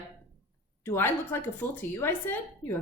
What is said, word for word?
Do I look like a fool to you? I said. You have